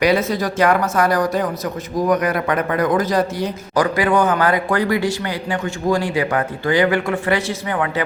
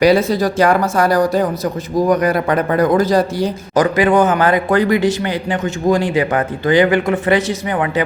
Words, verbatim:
पहले से जो तैयार मसाले होते हैं उनसे खुशबू वगैरह पड़े पड़े उड़ जाती है और फिर वो हमारे कोई भी डिश में इतने खुशबू नहीं दे पाती। तो ये बिल्कुल फ्रेश इसमें वन टेबल